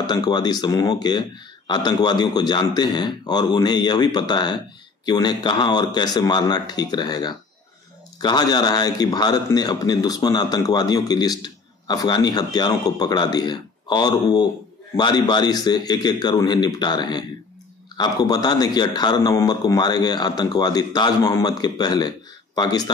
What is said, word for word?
आतंकवादी समूहों के आतंकवादियों को जानते हैं और उन्हें यह भी पता है कि उन्हें कहां और कैसे मारना ठीक रहेगा। कहा जा रहा है कि भारत ने अपने दुश्मन आतंकवादियों की लिस्ट अफगानी हत्यारों को पकड़ा दी है और वो बारी बारी से एक एक कर उन्हें निपटा रहे हैं। आपको बता दें कि अठारह नवंबर को मारे गए आतंकवादी ताज मोहम्मद के पहले पाकिस्तान